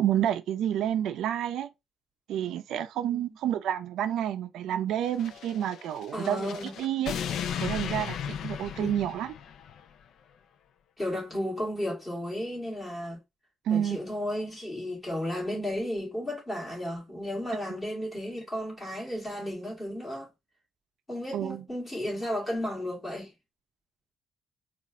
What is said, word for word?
Muốn đẩy cái gì lên, đẩy like ấy, thì sẽ không không được làm vào ban ngày mà phải làm đêm khi mà, kiểu, giao dịch Ờ. ít đi ấy, thế thành ra là chị phải ô tê nhiều lắm. Kiểu, đặc thù công việc rồi ấy, nên là phải chịu Ừm. thôi. Chị, kiểu, làm bên đấy thì cũng vất vả nhỉ? Nếu mà làm đêm như thế thì con cái rồi gia đình các thứ nữa. Không biết, Ừ. ưm, chị làm sao mà cân bằng được vậy?